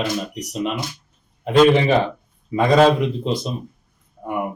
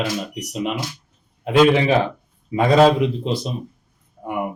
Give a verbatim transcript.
అర్థిస్తున్నాను. అదేవిధంగా నగరాభివృద్ధి కోసం